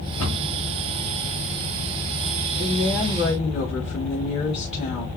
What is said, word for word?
A man riding over from the nearest town.